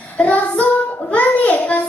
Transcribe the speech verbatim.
Разом велика